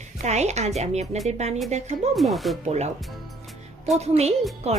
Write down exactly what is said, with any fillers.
তাই আজ আমি আপনাদের বানিয়ে দেখাবো মটর পোলাও। প্রথমেই